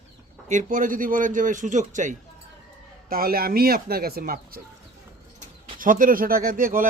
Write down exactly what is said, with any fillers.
এরপরে যদি বলেন যে ভাই সুযোগ চাই, তাহলে আমি আপনার কাছে মাপ চাই। সতেরোশো টাকা দিয়ে গলায়